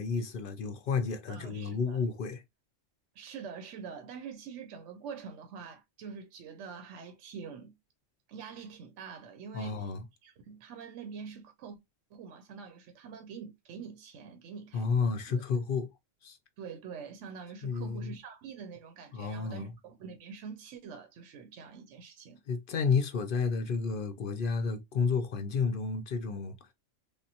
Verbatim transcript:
意思了，就化解了这嗯，个误是的。误会。是的是的，但是其实整个过程的话，就是觉得还挺压力挺大的。因为哦。他们那边是客户嘛，相当于是他们给你给你钱，给你开公哦，是司。客户。对对，相当于是客户是嗯。上帝的那种感觉，然后但是哦。客户那边生气了，就是这样一件事情。呃在你所在的这个国家的工作环境中，这种